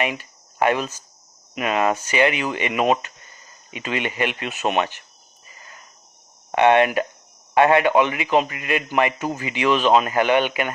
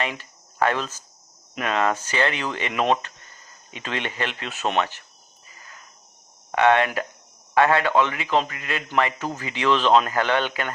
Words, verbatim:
and I will uh, share you a note. It will help you so much. And I had already completed my two videos on haloalkane